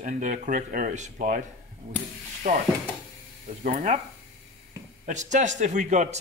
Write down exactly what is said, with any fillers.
and the correct error is supplied. And we hit start. That's going up. Let's test if we got